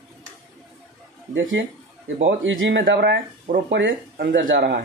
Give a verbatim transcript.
देखिए ये बहुत इजी में दब रहा है, प्रॉपर ये अंदर जा रहा है।